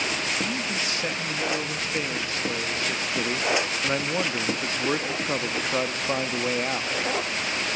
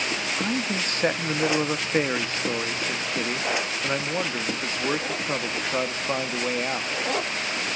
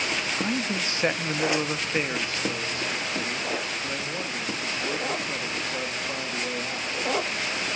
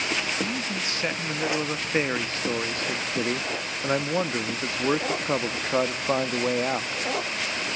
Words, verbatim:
I'm just sat in the middle of a fairy story, said Kitty, and I'm wondering if it's worth the trouble to try to find a way out.